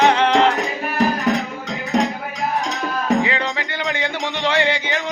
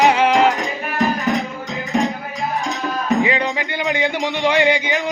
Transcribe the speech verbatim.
ఏడో మెట్టిన పడి ఎంత ముందు దోయలేక